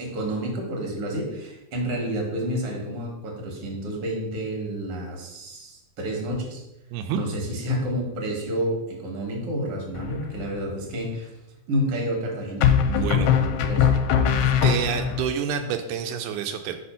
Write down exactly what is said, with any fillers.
económico, por decirlo así. En realidad, pues me sale como a cuatrocientos veinte las tres noches. No Ujú. sé si sea como un precio económico o razonable, porque la verdad es que nunca he ido a Cartagena, nunca he Bueno, ido a eso. te doy una advertencia sobre ese hotel.